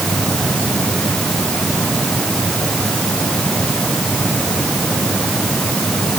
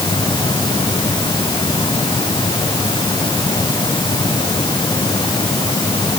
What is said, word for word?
(no speech)